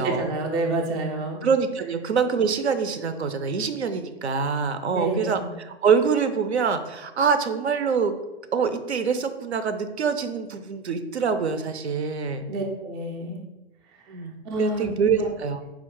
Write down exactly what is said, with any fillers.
되잖아요. 네 맞아요. 그러니깐요. 그만큼의 시간이 지난 거잖아요. 이십 년이니까. 어 그래서 네. 얼굴을 보면 '아 정말로 어 이때 이랬었구나.'가 느껴지는 부분도 있더라고요 사실. 네. 음. 그래서 되게 아 뭐 묘했어요.